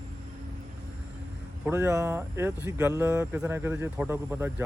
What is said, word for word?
ਥੋੜ੍ਹਾ ਜਿਹਾ ਇਹ ਤੁਸੀਂ ਗੱਲ ਕਿਤੇ ਨਾ ਕਿਤੇ ਜੇ ਤੁਹਾਡਾ ਕੋਈ ਬੰਦਾ